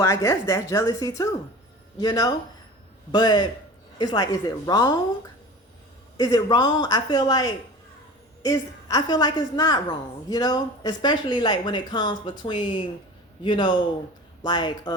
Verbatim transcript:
I guess that's jealousy too, you know? But it's like, is it wrong? Is it wrong? I feel like it's, I feel like it's not wrong, you know? Especially like when it comes between, you know, like, uh,